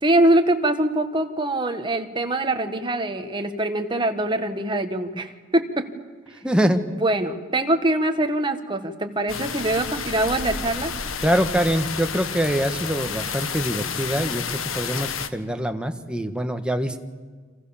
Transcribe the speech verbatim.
Sí, eso es lo que pasa un poco con el tema de la rendija de, el experimento de la doble rendija de Young. Bueno, tengo que irme a hacer unas cosas. ¿Te parece si luego continuamos la charla? Claro, Karen, yo creo que ha sido bastante divertida y yo creo que podremos extenderla más. Y bueno, ya viste